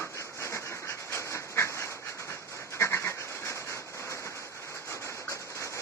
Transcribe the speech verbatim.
(no speech)